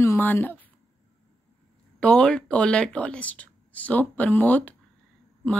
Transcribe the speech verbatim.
Manav, tall, taller, tallest. So Pramod